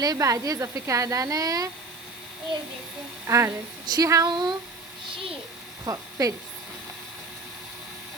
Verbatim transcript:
بعدی اضافه کردن آره چی همون؟ شیر. خب بریم.